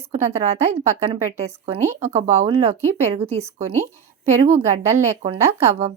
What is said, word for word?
వేసుకున్న తర్వాత ఇది పక్కన పెట్టేసుకొని ఒక బౌల్లోకి పెరుగు తీసుకొని పెరుగు గడ్డలు లేకుండా కవ్వం